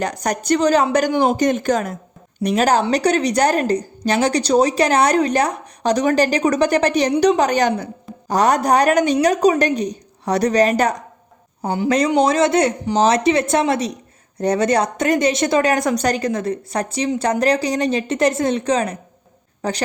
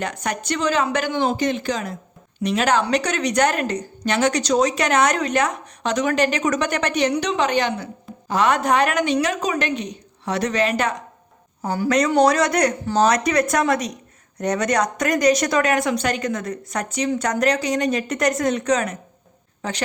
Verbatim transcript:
സച്ചി പോലും അമ്പരന്ന് നോക്കി നിൽക്കുകയാണ്. നിങ്ങളുടെ അമ്മയ്ക്കൊരു വിചാരമുണ്ട്, ഞങ്ങൾക്ക് ചോദിക്കാൻ ആരുമില്ല, അതുകൊണ്ട് എൻ്റെ കുടുംബത്തെ പറ്റി എന്തും പറയാമെന്ന്. ആ ധാരണ നിങ്ങൾക്കുണ്ടെങ്കിൽ അത് വേണ്ട. അമ്മയും മോനും അത് മാറ്റി വെച്ചാൽ മതി. രേവതി അത്രയും ദേഷ്യത്തോടെയാണ് സംസാരിക്കുന്നത്. സച്ചിയും ചന്ദ്രയൊക്കെ ഇങ്ങനെ ഞെട്ടിത്തരിച്ച് നിൽക്കുകയാണ്. പക്ഷെ